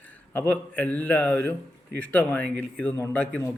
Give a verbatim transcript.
അപ്പോൾ എല്ലാവരും ഇഷ്ടമായെങ്കിൽ ഇതൊന്ന് ഉണ്ടാക്കി നോക്കി